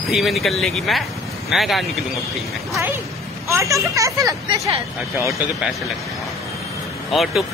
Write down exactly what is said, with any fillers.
Free में निकल लेगी। मैं मैं कहाँ निकलूंगा फ्री में भाई, ऑटो के पैसे लगते शायद। अच्छा ऑटो के पैसे लगते हैं, ऑटो